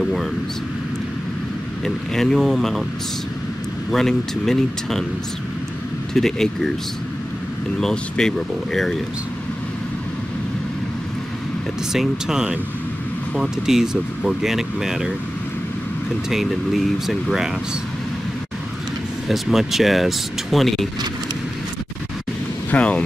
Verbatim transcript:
worms in annual amounts running to many tons to the acres in most favorable areas. At the same time, quantities of organic matter contained in leaves and grass, as much as twenty pounds